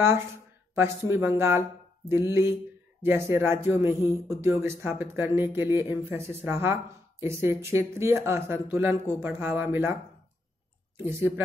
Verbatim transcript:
महाराष्ट्र, पश्चिमी बंगाल, दिल्ली जैसे राज्यों में ही उद्योग स्थापित करने के लिए एम्फेसिस रहा। इससे क्षेत्रीय असंतुलन को बढ़ावा मिला। इसी